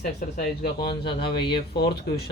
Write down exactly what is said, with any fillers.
Exercise का कौन सा था भाई? ये फोर्थ क्वेश्चन